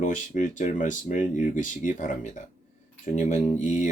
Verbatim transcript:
오십일 절 말씀을 읽으시기 바랍니다. 주님은 이